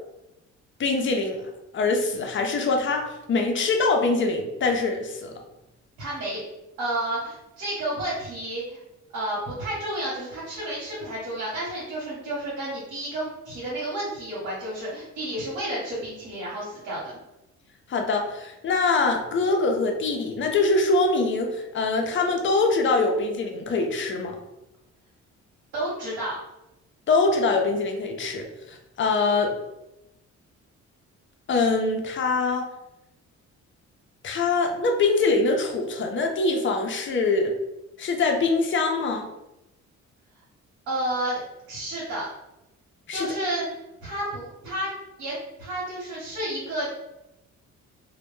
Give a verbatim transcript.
冰激凌而死，还是说他没吃到冰激凌但是死了？他没呃这个问题呃不太重要，就是他吃没吃不太重要，但是就是就是跟你第一个提的那个问题有关，就是弟弟是为了吃冰淇淋然后死掉的。好的，那哥哥和弟弟，那就是说明，呃，他们都知道有冰激凌可以吃吗？都知道。都知道有冰激凌可以吃。呃，嗯，他他那冰激凌的储存的地方是是在冰箱吗？呃，是的，就是是的。它不，它也它就是是一个